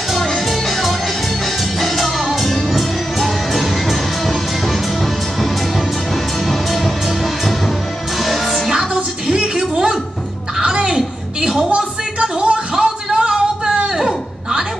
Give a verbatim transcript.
好啊，谁跟好啊，靠近了老板。哪里